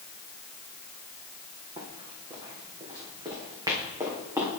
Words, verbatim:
(no speech)